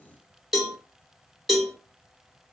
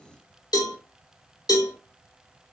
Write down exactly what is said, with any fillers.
(no speech)